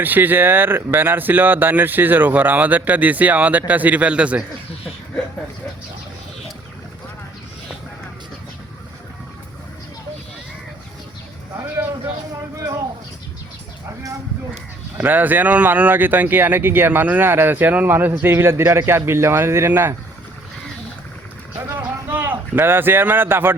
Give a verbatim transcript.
শীষের ব্যানার ছিল ধানের শীষের উপর, আমাদেরটা দিছি, আমাদেরটা ছিঁড়ে ফেলতেছে। সিয়ানোর মানুষ নাকি তখন কি আনে কি গিয়ার মানুষ না সিয়ানোর মানুষ সিরিফিলা দিরা কে আর বিল্লা মানুষ দিলেন না দাদা চেয়ারম্যানের দাফট